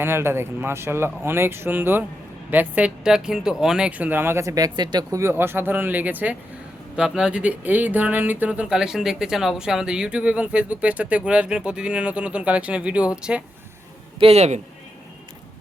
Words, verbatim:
প্যানেলটা দেখেন মাশাআল্লাহ অনেক সুন্দর, ব্যাক সাইডটা কিন্তু অনেক সুন্দর, আমার কাছে ব্যাক সাইডটা খুবই অসাধারণ লেগেছে। তো আপনারা যদি এই ধরনের নিত্য নতুন কালেকশন দেখতে চান অবশ্যই আমাদের ইউটিউব এবং ফেসবুক পেজটাতে ঘুরে আসবেন, প্রতিদিনের নতুন নতুন কালেকশনের ভিডিও হচ্ছে পেয়ে যাবেন।